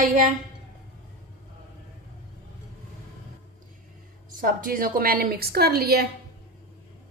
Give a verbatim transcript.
है। सब चीज़ों को मैंने मिक्स कर लिया है।